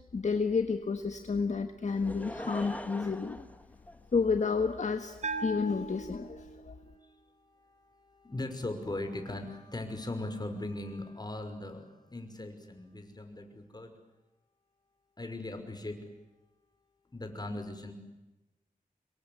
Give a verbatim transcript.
delicate ecosystem that can be harmed easily, so without us even noticing. That's so poetic, and thank you so much for bringing all the insights and wisdom that you got. I really appreciate the conversation.